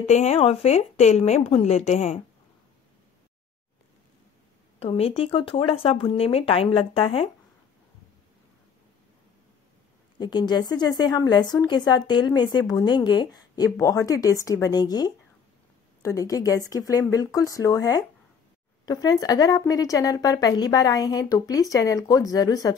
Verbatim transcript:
लेते हैं और फिर तेल में भून लेते हैं। तो मेथी को थोड़ा सा भुनने में टाइम लगता है, लेकिन जैसे जैसे हम लहसुन के साथ तेल में इसे भुनेंगे ये बहुत ही टेस्टी बनेगी। तो देखिए गैस की फ्लेम बिल्कुल स्लो है। तो फ्रेंड्स, अगर आप मेरे चैनल पर पहली बार आए हैं तो प्लीज़ चैनल को ज़रूर सब्सक्राइब